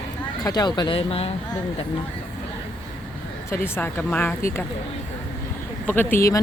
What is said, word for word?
เขาเจ้าก็เลยมาเบิ่งกันนะชลิสากับมาคือกันปกติมัน